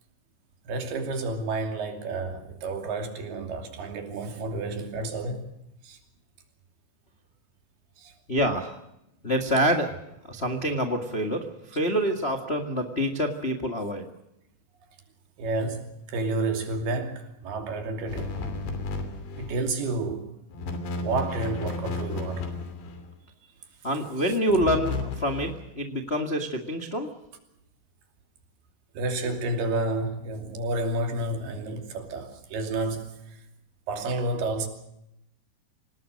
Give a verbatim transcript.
Rest refills our mind like uh, without rest, even the strong get mo- motivation fades away. Yeah, let's add something about failure. Failure is often the teacher people avoid. Yes, failure is feedback, not identity. It tells you what didn't work out to you are. And when you learn from it, it becomes a stepping stone. Let's shift into the yeah, more emotional angle for the listeners. Personal growth also